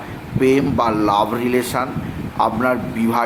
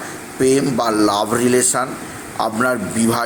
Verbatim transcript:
প্রেম বা লাভ রিলেশান, আপনার বিবাহ